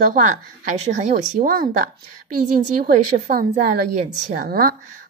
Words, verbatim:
的话，还是很有希望的。毕竟机会是放在了眼前了。